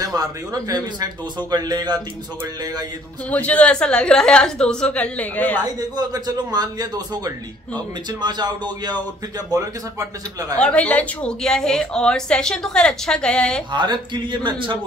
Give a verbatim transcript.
मार रही हूँ ना, ट्रेविस हेड दो सौ कर लेगा, तीन सौ कर लेगा, ये तुम मुझे तो ऐसा लग रहा है आज दो सौ कर लेगा भाई। देखो अगर चलो मान लिया दो सौ कर ली, अब मिचेल मार्श आउट हो गया और फिर क्या बॉलर के साथ पार्टनरशिप लगाया और भाई लंच हो गया है और सेशन तो खैर अच्छा गया है भारत के लिए। मैं अच्छा